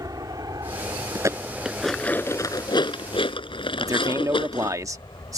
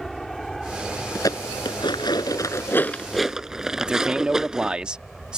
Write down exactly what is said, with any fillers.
There came no replies.